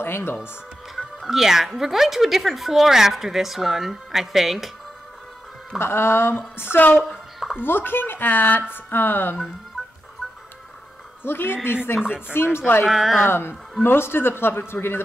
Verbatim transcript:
angles. Yeah, we're going to a different floor after this one, I think. Um, so, looking at, um, looking at these things, it seems like, um, most of the puppets were getting the